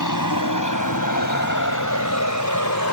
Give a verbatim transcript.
(no speech)